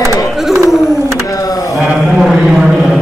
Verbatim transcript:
Ooh. No.